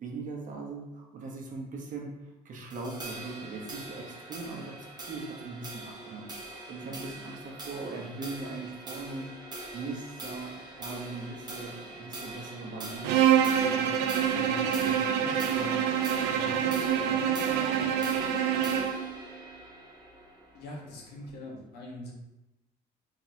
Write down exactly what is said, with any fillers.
weniger da sind und dass ich so 'n bisschen geschlauchter wirke. Jetzt nicht so extrem, aber ich habe das Gefühl, ich habe so 'n bisschen abgenommen. Und ich habe 'n bisschen Angst davor oder ich will mir eigentlich vornehmen, nächstes Jahr da so 'n bisschen 'n bisschen bessere Ja, das klingt ja ein